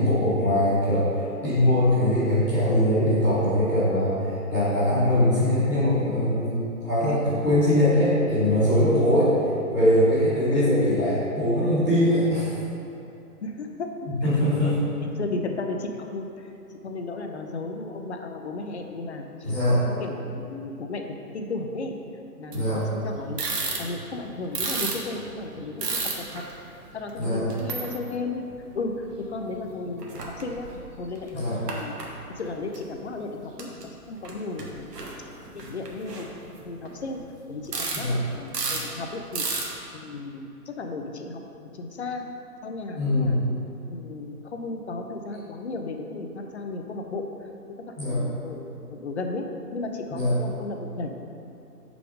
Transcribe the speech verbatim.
của ổ ngoài, kiểu, đi mua cái bánh kẹo gì đấy để tỏ cái kiểu là là là ăn mừng sinh nhật nhưng mà, ừm, hóa ra kiểu quên sinh nhật ấy, để nói dối với bố ấy. Về cái đến bây giờ kể lại bố vẫn không tin ấy. Ngày xưa thì thật ra thì chị không chị không đến nỗi là nói dối với ông bà và bố mẹ, nhưng mà Dạ, cái kiểu bố mẹ phải tin tưởng ấy là mình có sinh giỏi và mình không ảnh hưởng đến là mình chơi game, không ảnh hưởng đến việc học tập thật. Sau đó thì mình dạ, đi ra chơi game. Ừ, thì con đấy là hồi học sinh á, hồi lên đại học á, dạ, thì thực sự là lên chị cảm giác là lên đại học ấy, nó sẽ không có nhiều kỷ niệm như hồi hồi học sinh, bởi vì chị cảm giác là hồi đại học ấy thì, thì chắc là bởi vì chị học trường xa xa nhà nên là ừm, ừm, không có thời gian quá nhiều để có thể tham gia nhiều câu lạc bộ với các bạn ở, dạ, ở, ở gần ấy, nhưng mà chị có tham gia dạ. câu lạc bộ nhảy.